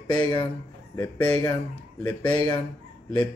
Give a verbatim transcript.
pegan, le pegan, le pegan, le